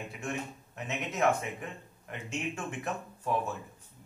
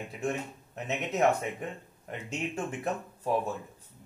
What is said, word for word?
During a negative half cycle, D two become forward.